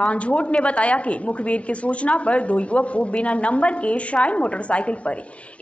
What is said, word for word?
रांझोट ने बताया कि मुखबिर की सूचना पर दो युवक को बिना नंबर के शाइन मोटरसाइकिल पर